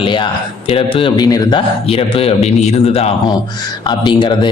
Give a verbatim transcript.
இல்லையா? பிறப்பு அப்படின்னு இருந்தால் இறப்பு அப்படின்னு இருந்து தான் ஆகும் அப்படிங்கிறது